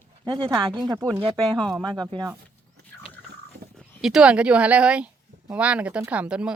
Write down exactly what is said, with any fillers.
แล้วจะถ่ากินข้าวปุ้นยายแปรห่อมาก่อนพี่น้องอีต่วนก็อยู่ฮะเลยเฮ้ยมาว่านกับต้นขามต้นมือ